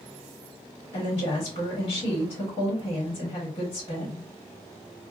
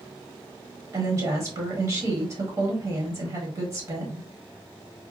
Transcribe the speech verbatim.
And then Jasper and she took hold of hands and had a good spin.